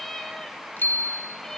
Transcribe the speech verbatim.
(no speech)